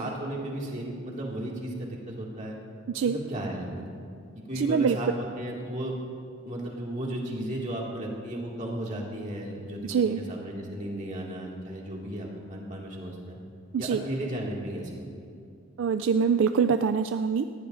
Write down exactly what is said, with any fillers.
साथ होने पे भी सेम मतलब वही चीज़ का दिक्कत होता है? जी। मतलब क्या है? कि जी, कोई मैं अगर साथ बिल्कुल होते हैं तो वो मतलब जो वो जो चीज़ें जो आपको लगती है वो कम हो जाती हैं, जो दिक्कतें जी, जैसा आपने जैसे नींद नहीं आना, चाहे जो भी आप खान-पान में समस्या, या जी। अकेले जाने पे ऐसी होती है? अ, जी, मैं बिल्कुल बताना चाहूँगी।